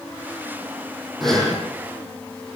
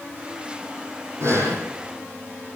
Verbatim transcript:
(no speech)